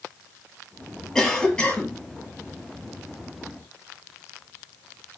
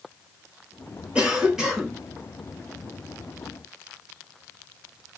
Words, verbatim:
(no speech)